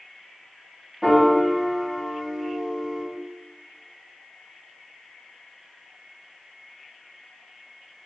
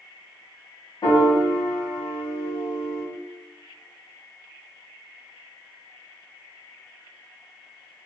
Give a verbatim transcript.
(no speech)